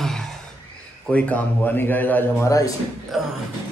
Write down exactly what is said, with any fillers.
कोई काम हुआ नहीं गाइस आज हमारा। इस